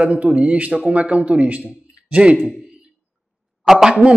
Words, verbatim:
um turista, como é que é um turista? Gente, a partir do